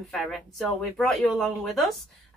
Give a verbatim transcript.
ferry. So we've brought you along with us.